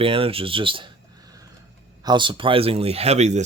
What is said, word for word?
advantage is just how surprisingly heavy this